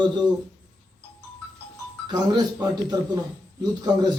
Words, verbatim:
ఈరోజు కాంగ్రెస్ పార్టీ తరఫున యూత్ కాంగ్రెస్